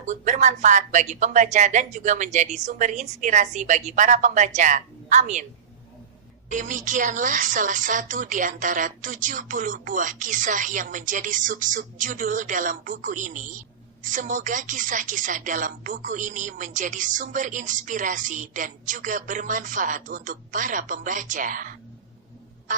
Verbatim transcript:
bermanfaat bagi pembaca dan juga menjadi sumber inspirasi bagi para pembaca. Amin. Demikianlah salah satu di antara tujuh puluh buah kisah yang menjadi sub-sub judul dalam buku ini. Semoga kisah-kisah dalam buku ini menjadi sumber inspirasi dan juga bermanfaat untuk para pembaca.